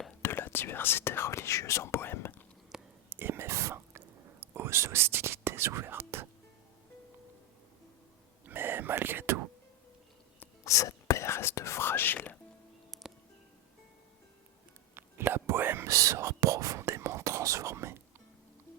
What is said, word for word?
de la diversité religieuse en Bohême et met fin aux hostilités ouvertes. Mais malgré tout, cette paix reste fragile. La Bohême sort profondément transformée.